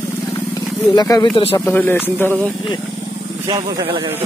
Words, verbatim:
এলাকার ভিতরে সাপটা চলে এসেছেন তারা বিশাল বড় এলাকার